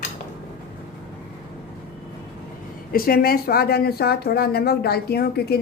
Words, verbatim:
इसमें मैं स्वाद अनुसार थोड़ा नमक डालती हूँ, क्योंकि